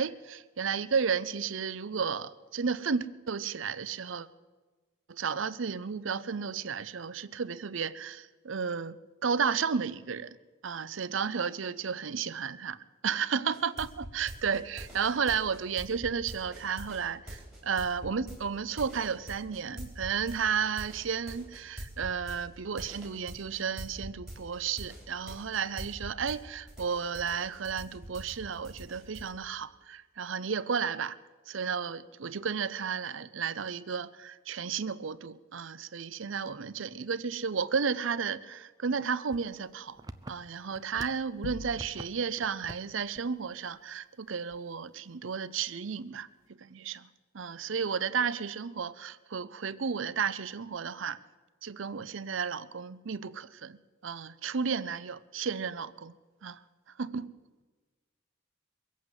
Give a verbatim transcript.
原来一个人其实如果真的奋斗起来的时候，找到自己的目标，奋斗起来的时候，是特别特别呃高大上的一个人啊，所以当时就就很喜欢他。对，然后后来我读研究生的时候，他后来呃我们我们错开有三年，反正他先呃比我先读研究生，先读博士，然后后来他就说，哎，我来荷兰读博士了，我觉得非常的好，然后你也过来吧。所以呢，我我就跟着他来来到一个全新的国度啊，所以现在我们整一个就是我跟着他的，跟在他后面在跑啊，然后他无论在学业上还是在生活上，都给了我挺多的指引吧，就感觉上，嗯，所以我的大学生活回回顾我的大学生活的话，就跟我现在的老公密不可分啊，初恋男友，现任老公啊。